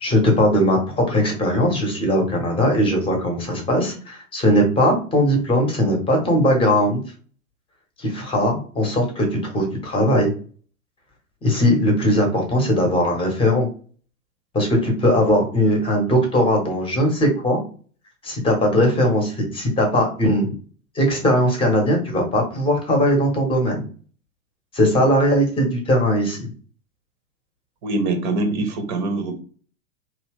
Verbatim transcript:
Je te parle de ma propre expérience. Je suis là au Canada et je vois comment ça se passe. Ce n'est pas ton diplôme, ce n'est pas ton background qui fera en sorte que tu trouves du travail. Ici, le plus important, c'est d'avoir un référent. Parce que tu peux avoir eu un doctorat dans je ne sais quoi. Si tu n'as pas de référence, si tu n'as pas une expérience canadienne, tu ne vas pas pouvoir travailler dans ton domaine. C'est ça la réalité du terrain ici. Oui, mais quand même, il faut quand même